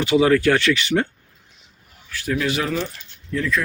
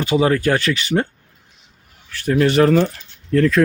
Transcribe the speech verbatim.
olarak gerçek ismi. İşte mezarını Yeniköy